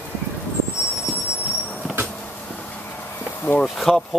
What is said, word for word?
More cup holders.